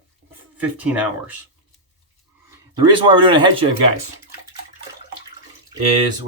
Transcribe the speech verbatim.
fifteen hours. The reason why we're doing a head shave, guys, is